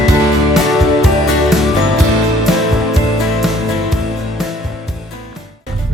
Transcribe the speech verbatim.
(no speech)